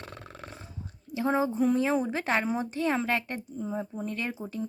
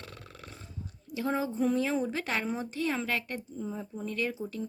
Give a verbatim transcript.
যখন ও ঘুমিয়ে উঠবে তার মধ্যেই আমরা একটা পনিরের কোটিং